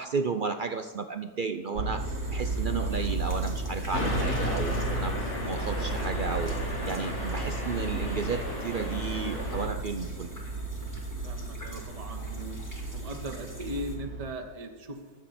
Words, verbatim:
باحسدهم ولا حاجة، بس بابقى متضايق، اللي هو أنا باحس إن أنا قليل أو أنا مش عارف أعمل حاجة أو أنا ما وصلتش لحاجة أو يعني باحس إن الإنجازات الكتيرة دي طب أنا فين من كل ده؟ فاهمك أيوه طبعًا، ومقدّر قد إيه إن أنت تشوف